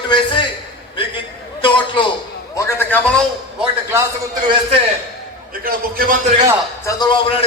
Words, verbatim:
వేసి మీకు ఇంత ఓట్లు ఒకటి కమలం ఒకటి గ్లాసు గుర్తుకు వేస్తే ఇక్కడ ముఖ్యమంత్రిగా చంద్రబాబు నాయుడు